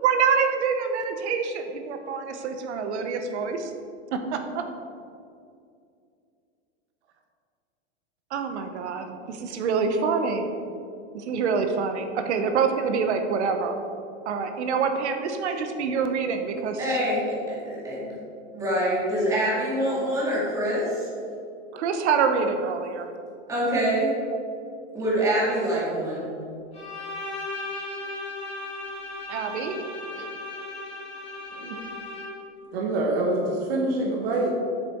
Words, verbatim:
We're not even doing a meditation. People are falling asleep to my melodious voice. Oh my God, this is really funny. This is really funny. Okay, they're both going to be like whatever. All right, you know what, Pam? This might just be your reading because. Hey, right. Does Abby want one or Chris? Chris had a reading earlier. Okay. Would Abby like one? Abby? I'm sorry, I was just finishing a bite.